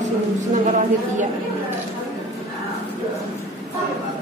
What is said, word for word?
Semoga lahir dia.